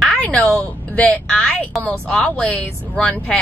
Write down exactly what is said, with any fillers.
I know that I almost always run past